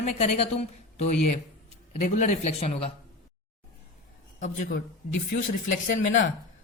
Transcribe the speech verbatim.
में करेगा तुम तो ये रेगुलर रिफ्लेक्शन होगा। अब देखो डिफ्यूज रिफ्लेक्शन में ना